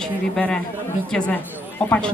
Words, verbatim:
či vybere vítěze opačně.